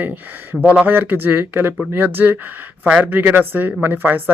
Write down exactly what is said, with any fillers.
বলা হয় আর কি যে ক্যালিফোর্নিয়ার যে ফায়ার ব্রিগেড আছে, মানে ফায়ার